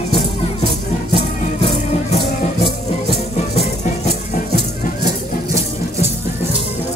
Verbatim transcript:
(no speech)